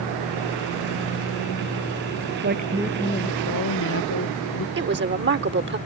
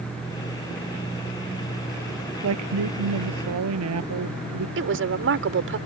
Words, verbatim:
It's like Newton was a falling apple. It was a remarkable